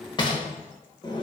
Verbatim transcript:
(no speech)